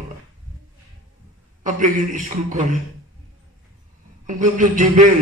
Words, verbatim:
আপনি কি স্কুল করেন? আপনি তো দিবেন।